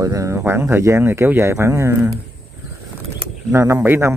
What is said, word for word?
Khoảng thời gian này kéo dài khoảng năm bảy năm.